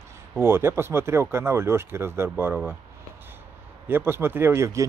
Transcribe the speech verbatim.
Вот, я посмотрел канал Лёшки Раздорбарова. Я посмотрел Евгения